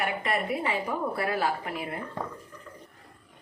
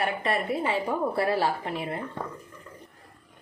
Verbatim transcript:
கரெக்டாக இருக்குது. நான் இப்போ குக்கரை லாக் பண்ணிடுவேன்.